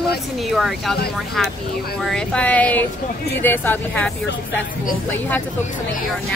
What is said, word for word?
to New York, I'll be more happy, or if I do this, I'll be happy or successful. But you have to focus on the here and now.